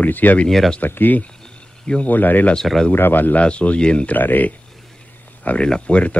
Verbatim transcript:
policía viniera hasta aquí, yo volaré la cerradura a balazos y entraré. Abre la puerta